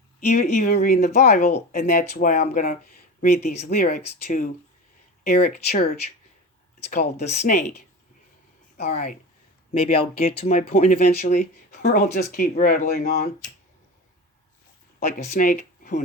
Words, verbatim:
even, even reading the Bible, and that's why I'm going to read these lyrics to Eric Church. It's called The Snake. All right. Maybe I'll get to my point eventually, or I'll just keep rattling on like a snake.